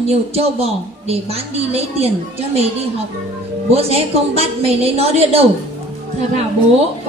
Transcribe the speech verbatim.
nhiều trâu bò để bán đi lấy tiền cho mày đi học. Bố sẽ không bắt mày lấy nó nữa đâu. Dạ bố.